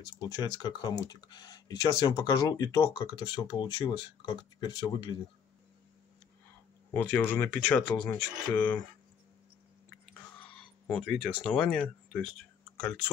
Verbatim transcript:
Получается как хомутик. И сейчас я вам покажу итог, как это все получилось, как теперь все выглядит. Вот я уже напечатал, значит, э, вот видите, основание, то есть кольцо.